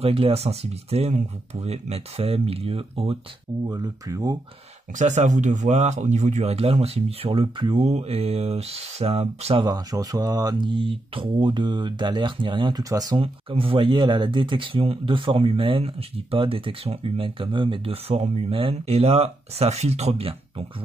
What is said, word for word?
régler la sensibilité, donc vous pouvez mettre faible, milieu, haute ou euh, le plus haut. Donc ça, c'est à vous de voir. Au niveau du réglage, moi c'est mis sur le plus haut et euh, ça, ça va. Je reçois ni trop de d'alerte ni rien. De toute façon, comme vous voyez, elle a la détection de forme humaine. Je dis pas détection humaine comme eux, mais de forme humaine. Et là, ça filtre bien. Donc